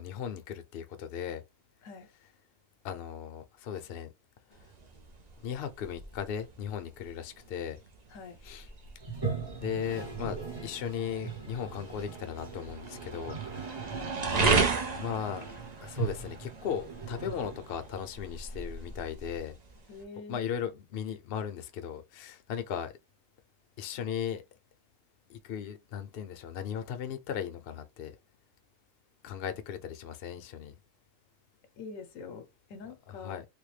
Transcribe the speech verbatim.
日本に来るっていうことで、はい、あのそうですねにはくみっかで日本に来るらしくて、はい、でまあ一緒に日本観光できたらなと思うんですけど、まあそうですね結構食べ物とか楽しみにしているみたいで、まあいろいろ見に回るんですけど、何か一緒に行くなんて言うんでしょう、何を食べに行ったらいいのかなって考えてくれたりしません？一緒に。いいですよ。えなんか、はい、